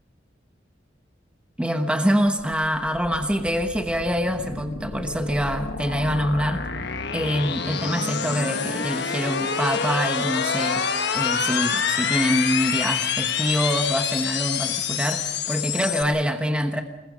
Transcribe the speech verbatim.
Bien, pasemos a, a Roma. Sí, te dije que había ido hace poquito, por eso te iba, te la iba a nombrar. El, el tema es esto que de que eligieron papa y no sé eh, si, si tienen días festivos o hacen algo en particular, porque creo que vale la pena entrar.